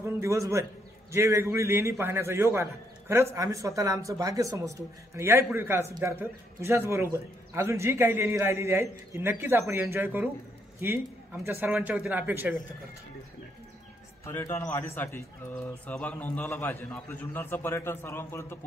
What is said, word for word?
आपण दिवसभर जे वेगवेगळी लेणी पाहण्याचा योग आला, खरंच आम्ही स्वतःला आमचं भाग्य समजतो। आणि याही पुढील काळ सिद्धार्थ तुझ्याच बरोबर अजून जी काही लेणी राहिलेली आहेत ती नक्कीच आपण एन्जॉय करू, ही आमच्या सर्वांच्या वतीने अपेक्षा व्यक्त करतो। पर्यटन वाढीसाठी सहभाग नोंदवला पाहिजे। आपलं जुन्नरचं पर्यटन सर्वांपर्यंत